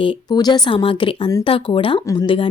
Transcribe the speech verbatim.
పూజా సామాగ్రి అంతా కూడా ముందుగా